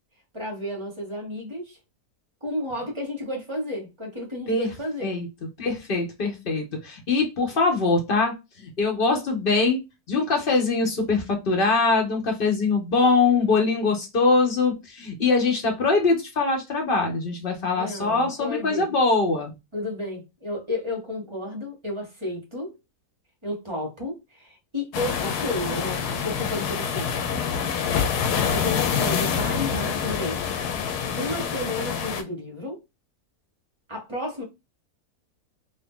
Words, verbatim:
para ver as nossas amigas com um hobby que a gente gosta de fazer, com aquilo que a gente gosta de fazer. Perfeito, perfeito, perfeito. E, por favor, tá? Eu gosto bem de um cafezinho superfaturado, um cafezinho bom, um bolinho gostoso, e a gente está proibido de falar de trabalho, a gente vai falar Não, só sobre coisa boa. Tudo bem, eu, eu, eu concordo, eu aceito, eu topo, e eu aceito, né? Uma semana do livro, a próxima...